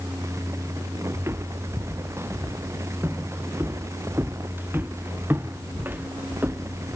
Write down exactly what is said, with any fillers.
(no speech)